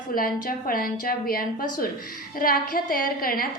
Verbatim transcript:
फुलांच्या फळांच्या बियांपासून राख्या तयार करण्यात